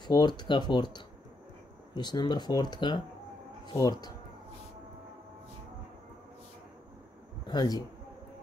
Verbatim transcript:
Fourth का fourth, question number fourth का fourth. हाँ जी,